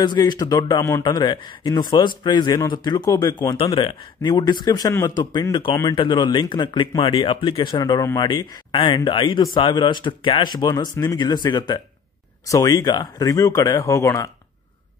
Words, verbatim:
ಪ್ರೈಸ್ಗೆ ಇಷ್ಟು ದೊಡ್ಡ ಅಮೌಂಟ್ ಅಂದ್ರೆ ಇನ್ನು ಫಸ್ಟ್ ಪ್ರೈಸ್ ಏನು ಅಂತ ತಿಳ್ಕೋಬೇಕು ಅಂತಂದ್ರೆ ನೀವು ಡಿಸ್ಕ್ರಿಪ್ಷನ್ ಮತ್ತು ಪಿನ್ಡ್ ಕಾಮೆಂಟ್ ಅಲ್ಲಿರೋ ಲಿಂಕ್ ನ ಕ್ಲಿಕ್ ಮಾಡಿ ಅಪ್ಲಿಕೇಶನ್ ಡೌನ್ಲೋಡ್ ಮಾಡಿ ಅಂಡ್ ಐದು ಸಾವಿರ ಅಷ್ಟು ಕ್ಯಾಶ್ ಬೋನಸ್ ನಿಮಗೆ ಇಲ್ಲೇ ಸಿಗುತ್ತೆ. ಸೊ ಈಗ ರಿವ್ಯೂ ಕಡೆ ಹೋಗೋಣ.